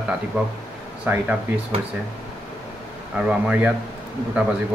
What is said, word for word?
ৰাতিপুৱা চাৰিটা বিশ হৈছে আৰু আমাৰ ইয়াত দুটা বাজিব